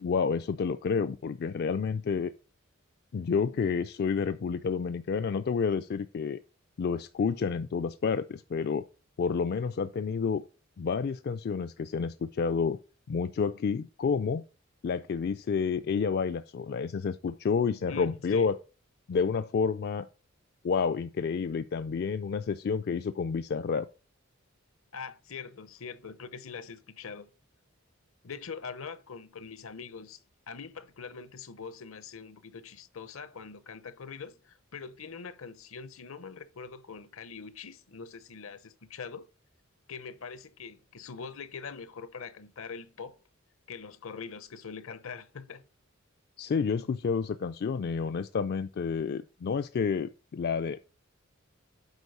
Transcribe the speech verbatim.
Wow, eso te lo creo, porque realmente yo que soy de República Dominicana, no te voy a decir que lo escuchan en todas partes, pero por lo menos ha tenido varias canciones que se han escuchado mucho aquí, como la que dice Ella baila sola. Esa se escuchó y se Mm, sí. rompió de una forma, wow, increíble. Y también una sesión que hizo con Bizarrap. Ah, cierto, cierto. Creo que sí las he escuchado. De hecho, hablaba con, con mis amigos. A mí particularmente su voz se me hace un poquito chistosa cuando canta corridos, pero tiene una canción, si no mal recuerdo, con Kali Uchis, no sé si la has escuchado, que me parece que, que su voz le queda mejor para cantar el pop que los corridos que suele cantar. Sí, yo he escuchado esa canción y honestamente no es que la de